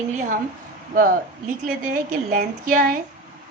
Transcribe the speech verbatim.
लिए हम लिख लेते हैं कि लेंथ क्या है,